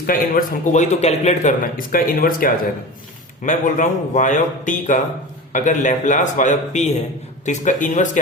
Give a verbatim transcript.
इसका इनवर्स हमको वही तो कैलकुलेट करना है, इसका इनवर्स क्या आ जाएगा। मैं बोल रहा हूं y ऑफ t का अगर लैप्लास y ऑफ p है तो इसका इनवर्स क्या